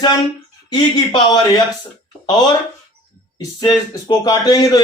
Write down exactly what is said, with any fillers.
ई की power x और इससे इसको काटेंगे तो